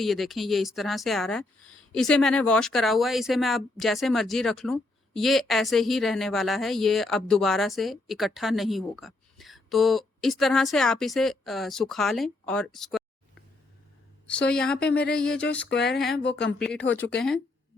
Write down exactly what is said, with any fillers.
ये देखें ये इस तरह से आ रहा है। इसे मैंने वॉश करा हुआ है, इसे मैं अब जैसे मर्जी रख लूँ, ये ऐसे ही रहने वाला है, ये अब दोबारा से इकट्ठा नहीं होगा। तो इस तरह से आप इसे आ, सुखा लें। और स्क्वायर सो यहाँ पे मेरे ये जो स्क्वायर हैं वो कंप्लीट हो चुके हैं।